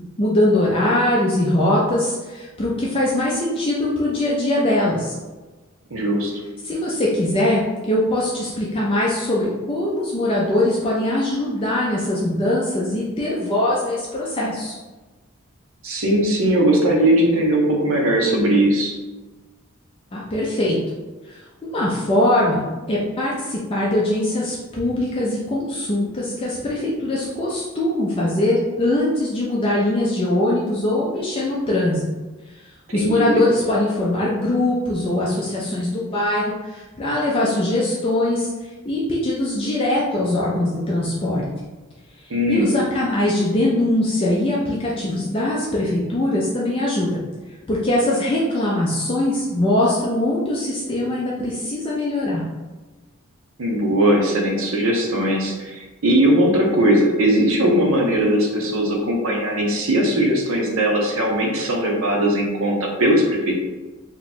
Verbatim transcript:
mudando horários e rotas para o que faz mais sentido para o dia a dia delas. Justo. Se você quiser, eu posso te explicar mais sobre como os moradores podem ajudar nessas mudanças e ter voz nesse processo. Sim, sim, eu gostaria de entender um pouco melhor sobre isso. Ah, perfeito. Uma forma é participar de audiências públicas e consultas que as prefeituras costumam fazer antes de mudar linhas de ônibus ou mexer no trânsito. Os moradores podem formar grupos ou associações do bairro para levar sugestões e pedidos direto aos órgãos de transporte. Hum. E usar canais de denúncia e aplicativos das prefeituras também ajuda, porque essas reclamações mostram onde o sistema ainda precisa melhorar. Boa, excelentes sugestões. E uma outra coisa, existe alguma maneira das pessoas acompanharem se as sugestões delas realmente são levadas em conta pelos prefeitos?